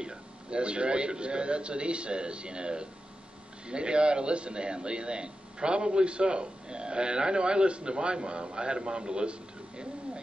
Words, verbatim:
That's right. Yeah, that's what he says, you know. Maybe I ought to listen to him. What do you think? Probably so. Yeah. And I know I listened to my mom. I had a mom to listen to. Yeah.